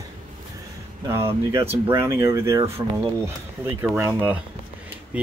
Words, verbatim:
Um, you got some browning over there from a little leak around the